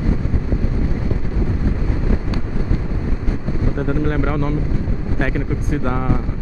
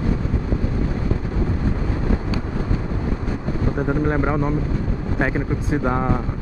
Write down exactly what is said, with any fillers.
Tô tentando me lembrar o nome técnico que se dá